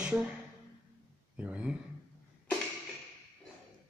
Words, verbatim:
Eioin.